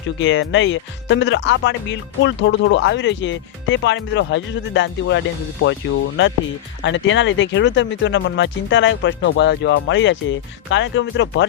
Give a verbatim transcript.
છું કે નહીં। તો મિત્રો આ પાણી બિલકુલ થોડું થોડું આવી રહ્યું છે, તે પાણી મિત્રો હજુ સુધી દાંતીવાડા ડેમ સુધી પહોંચ્યું નથી અને તેના લીધે ખેડૂત મિત્રોના મનમાં ચિંતાલાયક પ્રશ્નો ઉભા જોવા મળી રહ્યા છે। કારણ કે મિત્રો ભર